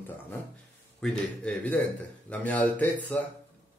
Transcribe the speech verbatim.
lontana. Quindi è evidente, la mia altezza